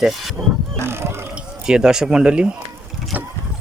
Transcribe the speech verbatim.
প্রিয় দর্শক মণ্ডলী,